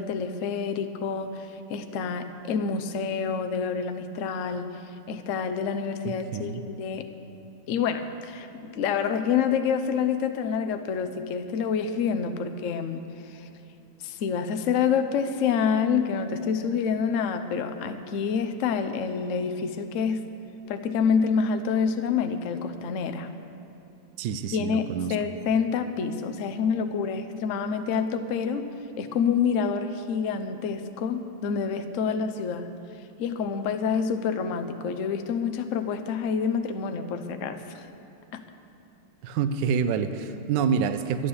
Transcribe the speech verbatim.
teleférico, está el museo de Gabriela Mistral, está el de la Universidad de Chile. Y bueno, la verdad es que no te quiero hacer la lista tan larga, pero si quieres te lo voy escribiendo porque si vas a hacer algo especial, que no te estoy sugiriendo nada, pero aquí está el, el edificio que es prácticamente el más alto de Sudamérica, el Costanera. Sí, sí, sí, lo Tiene conozco. sesenta pisos, o sea, es una locura, es extremadamente alto, pero es como un mirador gigantesco donde ves toda la ciudad. Y es como un paisaje súper romántico. Yo he visto muchas propuestas ahí de matrimonio, por si acaso. Ok, vale. No, mira, es que justo